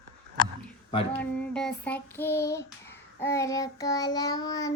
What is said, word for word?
സഖി ഒരു കൊലമ